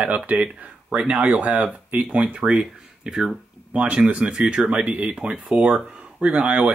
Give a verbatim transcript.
update. Right now you'll have eight point three. If you're watching this in the future, it might be eight point four or even i O S